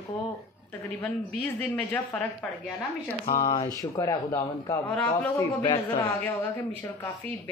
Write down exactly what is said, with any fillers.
को तकरीबन बीस दिन में जब फर्क पड़ गया ना मिशेल। हाँ शुक्र है खुदावंद का। और आप लोगों को भी नजर आ गया होगा कि मिशेल काफी